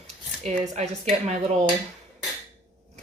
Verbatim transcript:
is I just get my little